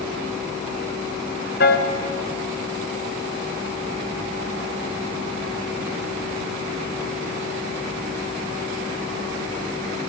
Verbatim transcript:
(no speech)